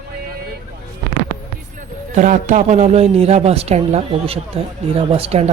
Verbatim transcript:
तर आता आपण आलो आहे नीरा बस स्टँडला, बघू शकता नीरा बस स्टँड